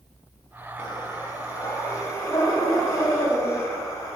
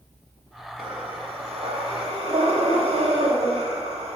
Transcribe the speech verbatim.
(no speech)